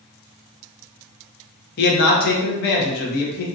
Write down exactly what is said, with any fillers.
He had not taken advantage of the,